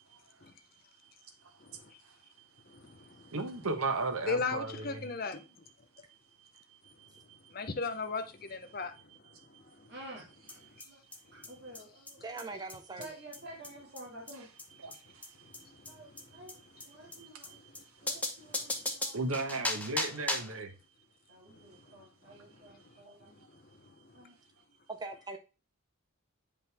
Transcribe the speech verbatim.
Let me put my other apple. Eli, what you cooking today? Make sure don't know what you get in the pot. Mm. Damn, I ain't got no service. Yeah, take on your phone. We're gonna have a good day. Okay.